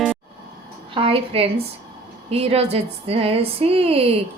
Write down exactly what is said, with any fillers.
hi friends, ఈరోజు వచ్చేసి